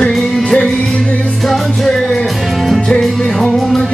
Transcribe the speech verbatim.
Take this country, take me home again.